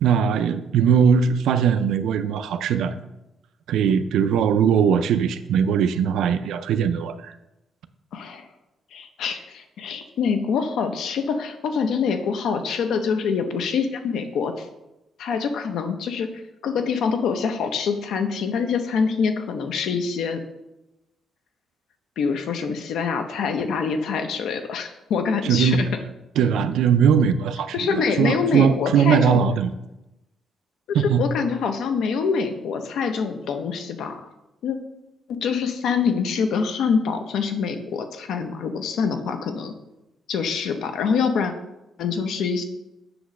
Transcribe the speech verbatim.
那有没有发现美国有什么好吃的？可以，比如说，如果我去旅行美国旅行的话，也要推荐给我的。美国好吃的，我感觉美国好吃的就是也不是一些美国菜，就可能就是各个地方都会有一些好吃的餐厅，但那些餐厅也可能是一些，比如说什么西班牙菜、意大利菜之类的，我感确实，觉。对吧？这没有美国的好吃，就是美除了除没有美国了除了麦当劳，菜这种，对吧？就是我感觉好像没有美国菜这种东西吧。嗯，就是三明治跟汉堡算是美国菜嘛？如果算的话，可能就是吧。然后要不然就是一些。